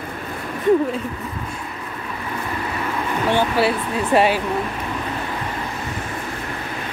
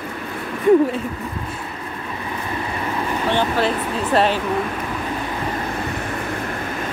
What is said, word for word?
Mga friends ni Simon.